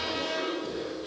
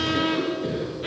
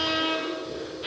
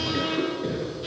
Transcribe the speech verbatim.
(no speech)